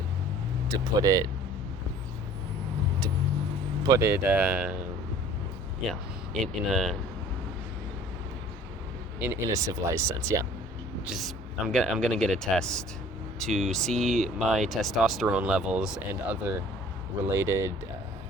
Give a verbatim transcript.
to put it, to put it, uh, yeah, in, in a, in, in a civilized sense, yeah. Just, I'm gonna, I'm gonna get a test to see my testosterone levels and other related uh,